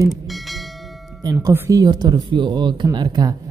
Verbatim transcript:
in qofkii horta review oo kan arkaa